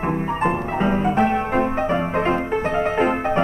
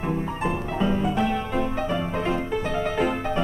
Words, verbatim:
(no speech)